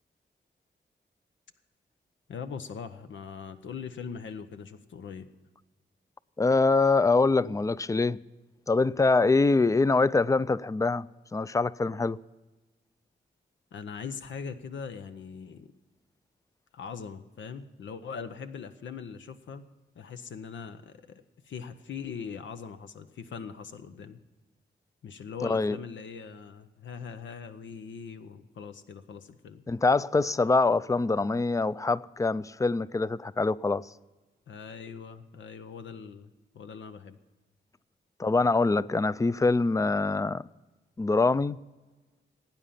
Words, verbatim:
يا ابو صلاح، ما تقول لي فيلم حلو كده شفته قريب؟ آه، اقول لك ما اقولكش ليه. طب انت ايه ايه نوعية الافلام انت بتحبها عشان ارشح لك فيلم حلو؟ انا عايز حاجه كده يعني عظمه، فاهم؟ اللي هو انا بحب الافلام اللي اشوفها احس ان انا في في عظمه حصلت، في فن حصل قدامي. مش اللي هو الافلام طيب، اللي هي ها ها ها وي وخلاص كده خلاص الفيلم. انت عايز قصة بقى وافلام درامية وحبكة، مش فيلم كده تضحك عليه وخلاص. ايوه ايوه، هو ده ال... هو ده اللي انا بحبه. طب انا اقول لك، انا في فيلم آه، درامي